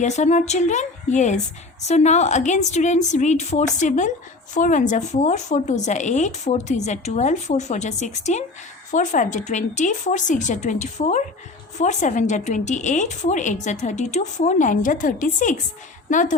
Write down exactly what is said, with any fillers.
Yes or not, children? Yes. So now again students read fours table. four ones are four, four twos are eight, four threes are twelve, four fours are sixteen, four fives are twenty, four sixes are twenty-four, four sevens are twenty-eight, four eights are thirty-two, four nines are thirty-six. Now